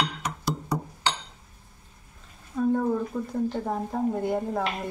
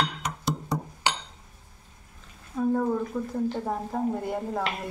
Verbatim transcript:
అందులో ఉడుకుతుంటే దాంట్లో మిరియాలు లవంగాలు